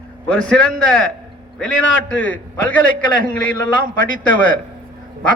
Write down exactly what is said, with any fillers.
ஒரு சிறந்த வெளிநாட்டு பல்கலைக்கழகங்களிலெல்லாம் படித்தவர்.